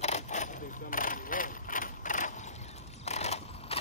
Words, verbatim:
They come out of the way.